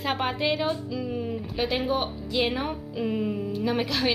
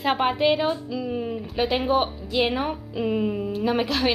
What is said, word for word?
Zapatero mmm, lo tengo lleno, mmm, no me cabe